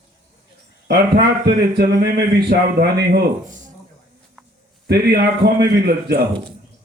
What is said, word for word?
अर्थात तेरे चलने में भी सावधानी हो, तेरी आंखों में भी लज्जा हो।